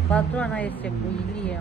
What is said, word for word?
Patron a este cu Ilie.